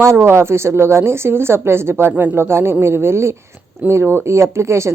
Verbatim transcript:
RO ఆఫీసుల్లో కానీ civil supplies డిపార్ట్మెంట్లో కానీ మీరు వెళ్ళి మీరు ఈ అప్లికేషన్